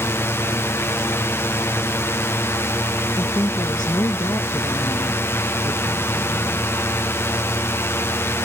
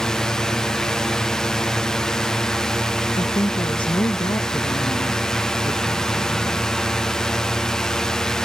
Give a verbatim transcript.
I think there is no doubt for the moment.